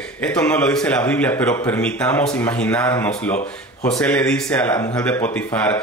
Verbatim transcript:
Esto no lo dice la Biblia, pero permitamos imaginárnoslo. José le dice a la mujer de Potifar: